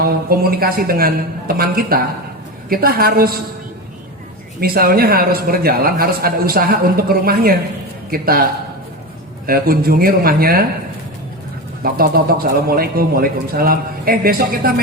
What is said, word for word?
komunikasi dengan teman kita, kita harus misalnya harus berjalan, harus ada usaha untuk ke rumahnya. Kita eh, kunjungi rumahnya, tok tok tok, assalamualaikum, waalaikumsalam. Eh besok kita